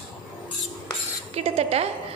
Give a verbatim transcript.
கிட்டத்தட்ட